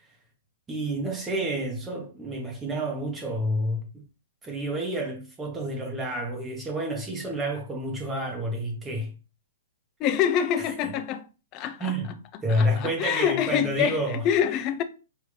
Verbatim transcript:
Y no sé, yo me imaginaba mucho frío, veía fotos de los lagos y decía, bueno, sí, son lagos con muchos árboles, ¿y qué? Te darás cuenta que cuando digo,